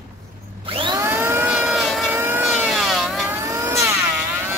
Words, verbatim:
(no speech)